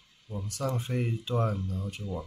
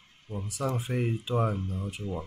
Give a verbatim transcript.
往上飞一段，然后就往